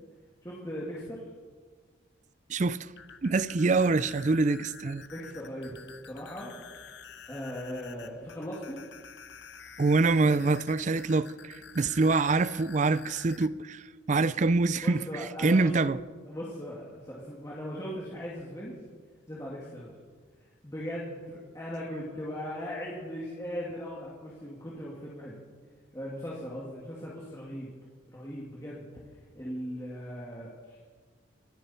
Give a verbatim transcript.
شفت ديكستر؟ شفته. ناس كتير قوي رشحتوا لي ديكستر. ديكستر رهيب بصراحه. آه، انت خلصته؟ وانا ما ما اتفرجش عليه اطلاقا، بس اللي هو عارفه وعارف قصته وعارف كام موسم بص بقى كأني انا متابعه. بص بقى س- س- ما- لو ما شفتش في حي سسبنس زيت على ديكستر ده. بجد انا كنت بقى قاعد مش قادر اقعد على الكرسي من كتر ما الفيلم حلو. المسلسل قصدي، المسلسل بص رهيب. رهيب بجد. ال